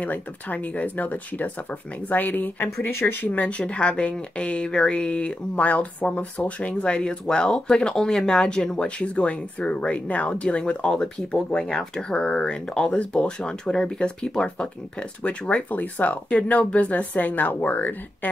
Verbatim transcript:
length of time, you guys know that she does suffer from anxiety. I'm pretty sure she mentioned having a very mild form of social anxiety as well. So I can only imagine what she's going through right now, dealing with all the people going after her and all this bullshit on Twitter, because people are fucking pissed, which rightfully so. She had no business saying that word. And